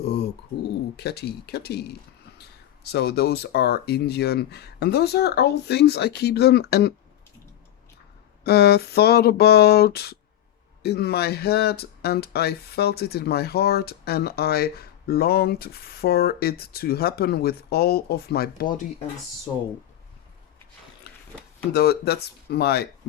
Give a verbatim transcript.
Oh, cool. Catty, catty. So those are Indian. And those are all things I keep them and uh, thought about in my head. And I felt it in my heart. And I longed for it to happen with all of my body and soul. Though that's my